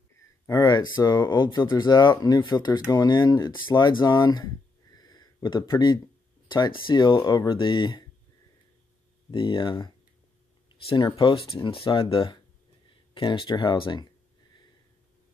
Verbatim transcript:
All right, so old filter's out, new filter's going in. It slides on with a pretty tight seal over the the uh, center post inside the canister housing.